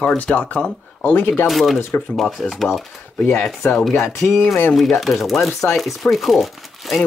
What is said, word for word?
cards dot com. I'll link it down below in the description box as well. But yeah, it's uh, we got a team and we got there's a website. It's pretty cool. Anyway.